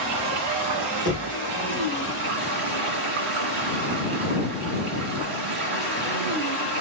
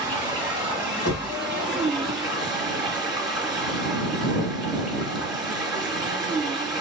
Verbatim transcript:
(no speech)